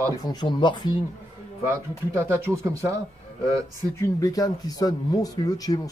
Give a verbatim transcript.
Des fonctions de morphing, enfin tout, tout un tas de choses comme ça. Euh, c'est une bécane qui sonne monstrueux de chez monstrueux.